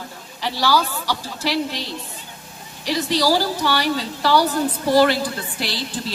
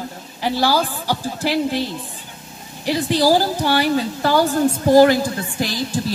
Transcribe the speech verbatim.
and lasts up to ten days. It is the autumn time when thousands pour into the state to be